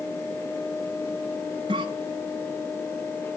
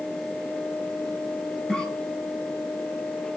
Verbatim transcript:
(no speech)